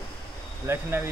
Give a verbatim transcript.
Lucknowi